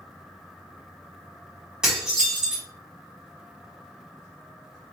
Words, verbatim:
(no speech)